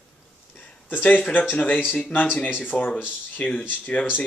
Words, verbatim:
The stage production of nineteen eighty-four was huge. Do you ever see